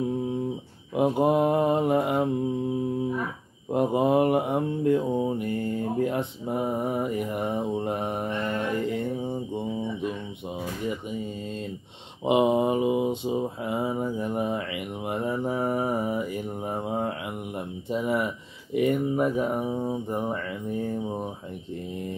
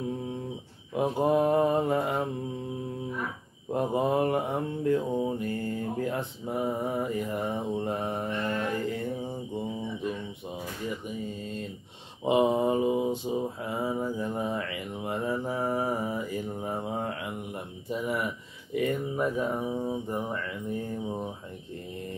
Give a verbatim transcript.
فقال أم فقال أنبئوني بأسماء هؤلاء إن كنتم صادقين قالوا سبحانك لا علم لنا إلا ما علمتنا إنك أنت العليم الحكيم